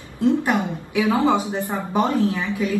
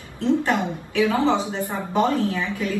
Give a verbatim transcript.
Então, eu não gosto dessa bolinha que ele